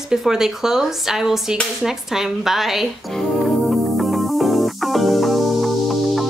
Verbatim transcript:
before they closed. I will see you guys next time. Bye.